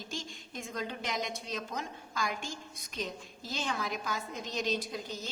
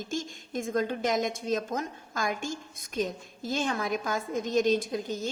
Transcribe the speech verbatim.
T is equal to del H we upon R T square. ये हमारे पास rearrange करके ये